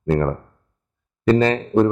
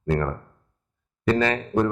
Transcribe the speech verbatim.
നിങ്ങൾ. പിന്നെ ഒരു